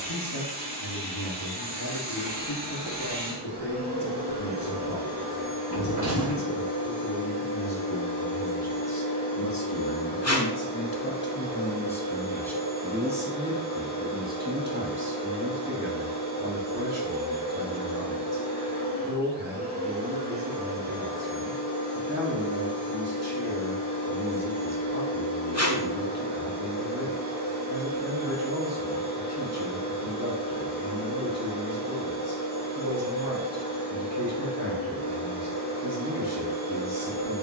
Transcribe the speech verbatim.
Rispetto all'originatore l'I P è effettivamente per il gioco diverso un po'. Cosa caratterizza però i giocatori è la svolta della jazz, una storia in blues nel pratica mondo sfera. Deve essere divertente come Skinny Twice o molte gare alla Threshold Casual Night. Provocare violente esami in ragazzoli, Ballerina whose chair music is popularly attributed to Courtney Barrett. As a friend of Richard Olson, a teacher, a conductor, and a relative in his boys, he was an art, educational factor in music. His leadership is supreme.